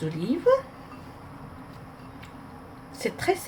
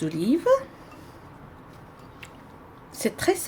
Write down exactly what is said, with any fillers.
d'olive. C'est très simple.